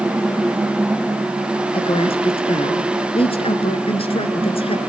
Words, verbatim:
upon each other. Each other instruct, instruct